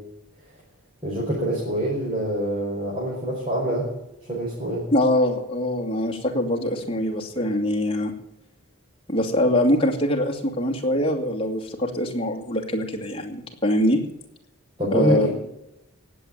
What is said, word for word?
الجوكر كان اسمه ايه اللي عمل في نفسه عاملة مش فاكر اسمه ايه. اه اه ما أنا مش فاكر برضه اسمه ايه، بس يعني بس أبقى ممكن افتكر اسمه كمان شوية، لو افتكرت اسمه هقوله لك كده كده يعني، انت فاهمني. طب بقول لك آه. ايه،